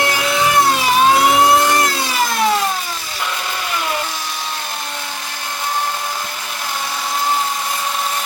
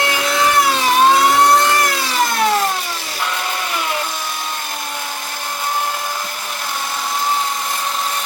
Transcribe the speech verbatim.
(no speech)